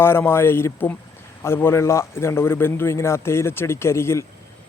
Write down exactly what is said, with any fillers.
ാരമായ ഇരിപ്പും അതുപോലെയുള്ള ഇതുണ്ട്. ഒരു ബന്ധു ഇങ്ങനെ ആ തേയിലച്ചെടിക്കരികിൽ